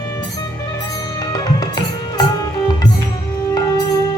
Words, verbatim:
(no speech)